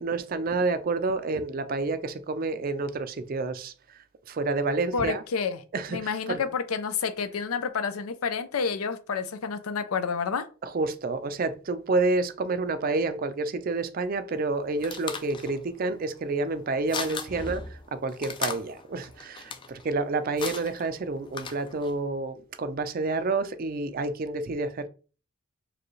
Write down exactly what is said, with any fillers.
no están nada de acuerdo en la paella que se come en otros sitios fuera de Valencia. ¿Por qué? Me imagino que porque, no sé, que tiene una preparación diferente y ellos por eso es que no están de acuerdo, ¿verdad? Justo, o sea, tú puedes comer una paella en cualquier sitio de España, pero ellos lo que critican es que le llamen paella valenciana a cualquier paella. Porque la, la paella no deja de ser un, un plato con base de arroz y hay quien decide hacer